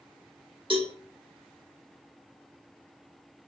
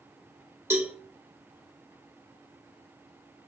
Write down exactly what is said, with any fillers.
(no speech)